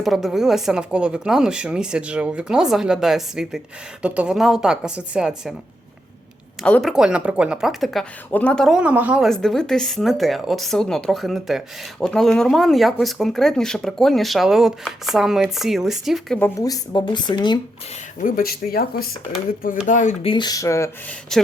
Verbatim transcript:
продивилася навколо вікна, ну що місяць же у вікно заглядає, світить. Тобто вона отак, асоціаціями. Але прикольна, прикольна практика. От на Таро намагалась дивитись не те, от все одно трохи не те. От на Ленорман якось конкретніше, прикольніше, але от саме ці листівки бабусь, бабусині, вибачте, якось відповідають більш через